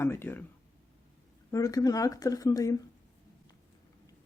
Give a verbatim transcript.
devam ediyorum. Örgümün arka tarafındayım.